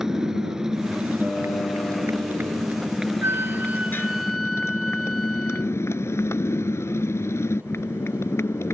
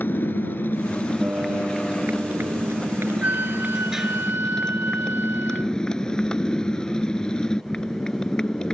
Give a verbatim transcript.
(no speech)